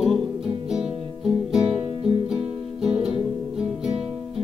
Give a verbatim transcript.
(no speech)